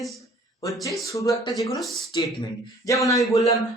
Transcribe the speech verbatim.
হচ্ছে শুধু একটা যে কোনো স্টেটমেন্ট, যেমন আমি বললাম